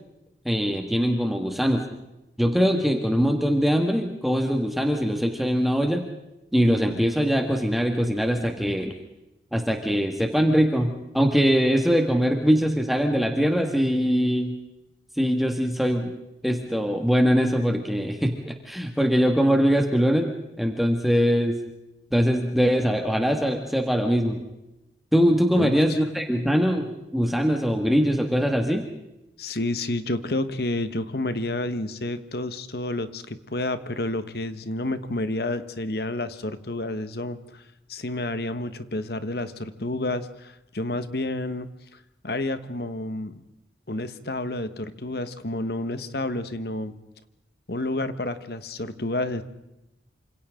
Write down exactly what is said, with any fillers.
eh, tienen como gusanos. Yo creo que con un montón de hambre cojo esos gusanos y los echo ahí en una olla y los empiezo ya a cocinar y cocinar hasta que, hasta que sepan rico. Aunque eso de comer bichos que salen de la tierra, sí, sí, yo sí soy esto bueno en eso porque, porque yo como hormigas culones, entonces, entonces debe saber, ojalá se- sepa lo mismo. ¿Tú, tú comerías, no sé, gusano, gusanos o grillos o cosas así? Sí, sí, yo creo que yo comería insectos, todos los que pueda, pero lo que sí no me comería serían las tortugas. Eso sí me daría mucho pesar de las tortugas. Yo más bien haría como un, un establo de tortugas, como no un establo, sino un lugar para que las tortugas